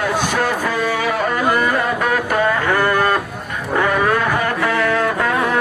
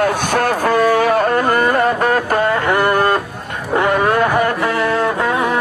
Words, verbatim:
الشفيع